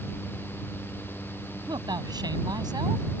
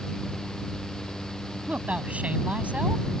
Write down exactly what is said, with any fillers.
Well, about shame myself?